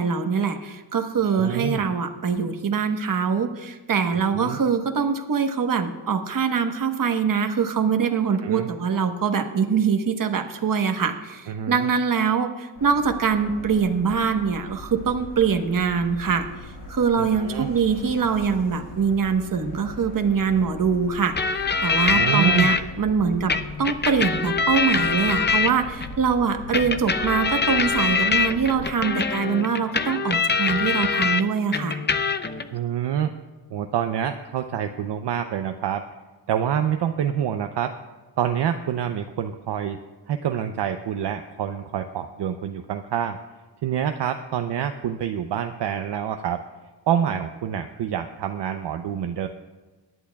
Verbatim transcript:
เราเนี่ยแหละ ก็คือือให้ม เราอะไปอยู่ที่บ้านเขา แต่เราก็คือก็ต้องช่วยเขาแบบออกค่าน้ำค่าไฟนะ คือเขาไม่ได้เป็นคนพอือูฮึ ด แต่ว่าเราก็แบบยินดีที่จะแบบช่วยอะค่ะ อือฮึ ดังนั้นแล้วนอกจากการเปลี่ยนบ้านเนี่ย ก็คือต้องเปลี่ยนงานค่ะ คือเรอาือฮยังโชคึ ดีที่เรายังแบบมีงานเสริม ก็คือเป็นงานหมอดูค่ะ แต่ว่าอืตอนเนี้ยม มันเหมือนกับต้องเปลี่ยนแบบเป้าหมายเลยอะ เพราะว่าเราอะเรียนจบมาก็ตรงสายกับงานที่เราทำ แต่กลายเป็นว่าเราก็ต้องออกจากงานที่เราทำด้วยอะค่ะ อืม โอ้โฮ ตอนเนี้ยเข้าใจคุณมาก ๆ เลยนะครับ แต่ว่าไม่ต้องเป็นห่วงนะครับ ตอนเนี้ยคุณน่ะมีคนคอยให้กำลังใจคุณ และคนคอยปลอบโยนคุณอยู่ข้าง ๆ ทีเนี้ยครับ ตอนเนี้ยคุณไปอยู่บ้านแฟนแล้วอะครับ เป้าหมายของคุณน่ะคืออยากทำงานหมอดูเหมือนเดิม